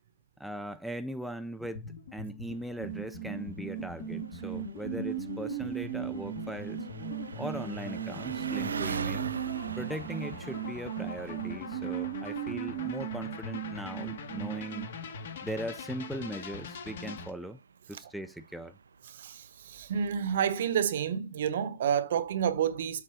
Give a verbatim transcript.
Uh, anyone with an email address can be a target. So, whether it's personal data, work files, or online accounts linked to email, protecting it should be a priority. So, I feel more confident now knowing there are simple measures we can follow to stay secure. Hmm, I feel the same. You know, uh, talking about these